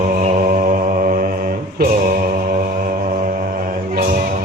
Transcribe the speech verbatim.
Oh.